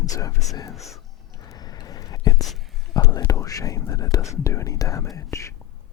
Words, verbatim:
surfaces. It's a little shame that it doesn't do any damage,